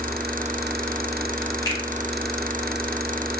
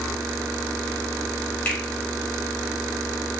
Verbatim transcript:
(no speech)